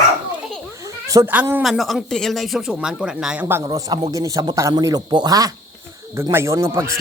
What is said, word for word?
So ang mano ang tiil na isusuman ko na nay ang bangros amo gini sa butangan mo ni lupo ha. Gagmayon ng pag